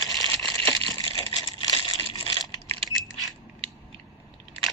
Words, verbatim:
(no speech)